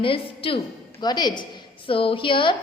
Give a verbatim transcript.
minus two. Got it? So here